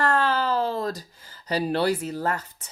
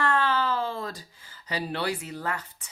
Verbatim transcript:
loud and noisy laugh